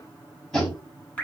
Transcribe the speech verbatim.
(no speech)